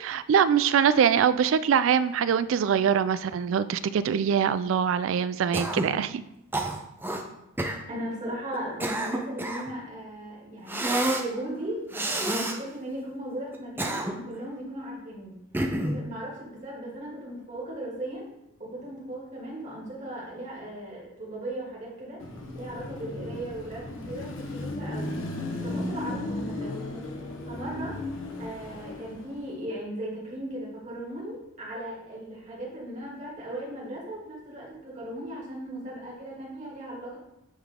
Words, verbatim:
لأ مش فانوسة يعني أو بشكل عام حاجة وأنتِ صغيّرة مثلًا، اللي هو تفتكري تقولي ياه الله على أيام زمان كده يعني. أنا بصراحة من الناس اللي هي آآ يعني وجودي يعني فكرة إن أنا أكون موجودة في مكان كلّهم يكونوا عارفينّي، فكرة ما أعرفش بسبب بس أنا كنت متفوّقة دراسيًا، وكنت متفوّقة كمان في أنشطة ليها آآ طلابية وحاجات كده، ليها علاقة بالقراية والرسم وكده، وكنت شاطرة أوي، فكنت معروفة في المكان. فمرّة آآ كان في يعني زي تكريم كده، فكرموني على الحاجات إن أنا طلعت أوائل مدرسة، وفي نفس الوقت كرموني عشان مسابقة كده تانية ليها علاقة